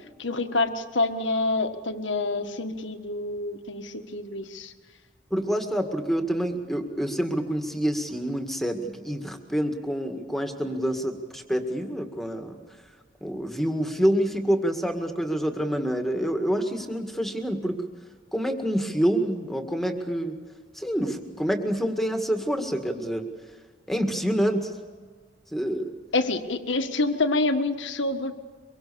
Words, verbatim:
que o Ricardo tenha, tenha, sentido, tenha sentido isso. Porque lá está, porque eu também, eu, eu sempre o conheci assim, muito cético, e de repente com, com esta mudança de perspectiva, com a, com, viu o filme e ficou a pensar nas coisas de outra maneira. Eu, eu acho isso muito fascinante, porque como é que um filme, ou como é que, sim, como é que um filme tem essa força, quer dizer, é impressionante. É assim, este filme também é muito sobre